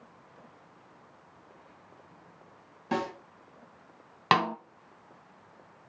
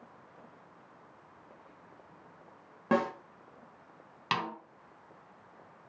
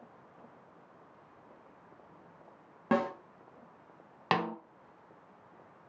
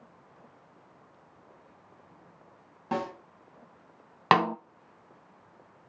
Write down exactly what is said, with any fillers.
(no speech)